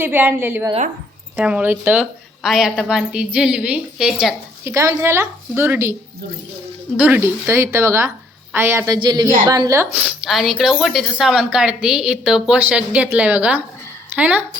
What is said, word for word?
जिलेबी आणलेली बघा, त्यामुळे इथं आई आता बांधती जिलेबी ह्याच्यात. हे काय म्हणते त्याला, दुर्डी दुर्डी. तर इथं बघा आई आता जिलेबी बांधलं आणि इकडं ओटीचं सामान काढते. इथं पोशाख घेतलाय बघा, है ना.